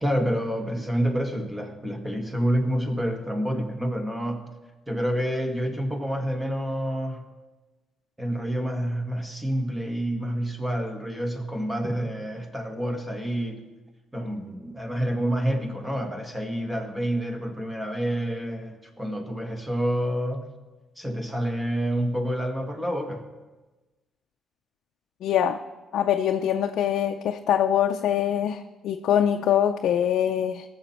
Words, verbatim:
Claro, pero precisamente por eso las, las pelis se vuelven como súper estrambóticas, ¿no? Pero no, yo creo que yo he hecho un poco más de menos el rollo más, más simple y más visual, el rollo de esos combates de Star Wars ahí. los- Además era como más épico, ¿no? Aparece ahí Darth Vader por primera vez. Cuando tú ves eso, se te sale un poco el alma por la boca. Ya, a ver, yo entiendo que, que Star Wars es icónico, que es